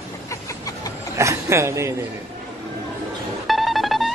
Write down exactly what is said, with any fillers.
นี่นี่